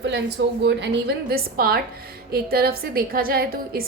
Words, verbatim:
and so good. And even this part, एक तरफ से देखा जाए तो इस